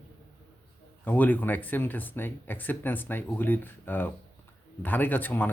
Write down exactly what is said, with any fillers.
ওগুলি কোনো অ্যাকসেপ্টেন্স নেই অ্যাকসেপ্টেন্স নেই ওগুলির ধারে কাছে মানুষ